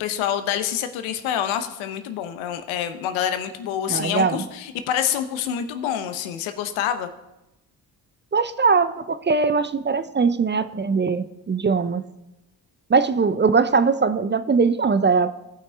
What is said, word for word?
pessoal da licenciatura em espanhol. Nossa, foi muito bom. É, um- é uma galera muito boa, Ah, assim. É um curso. legal. E parece ser um curso muito bom, assim. Você gostava? Gostava, porque eu acho interessante, né, aprender idiomas. Mas, tipo, eu gostava só de aprender idiomas. Aí